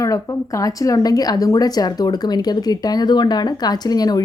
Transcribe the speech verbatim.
അതോടൊപ്പം കാച്ചിലുണ്ടെങ്കിൽ അതും കൂടെ ചേർത്ത് കൊടുക്കും. എനിക്കത് കിട്ടാഞ്ഞത് കൊണ്ടാണ് കാച്ചിൽ ഞാൻ